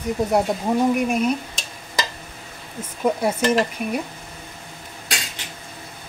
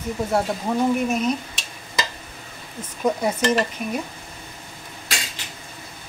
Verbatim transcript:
इसी को ज़्यादा भूनूंगी नहीं, इसको ऐसे ही रखेंगे।